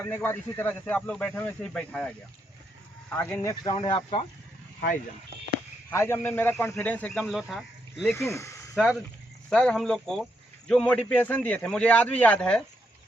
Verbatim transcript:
करने के बाद इसी तरह जैसे आप लोग बैठे हुए ऐसे ही बैठाया गया। आगे नेक्स्ट राउंड है आपका हाई जंप। हाई जंप में मेरा कॉन्फिडेंस एकदम लो था, लेकिन सर सर हम लोग को जो मोटिवेशन दिए थे, मुझे याद भी याद है